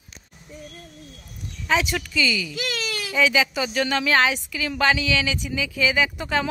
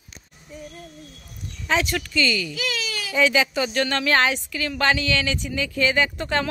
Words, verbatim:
এই ছুটকি, এই দেখ তোর জন্য আমি আইসক্রিম বানিয়ে এনেছি, নে খেয়ে দেখ তো কেমন।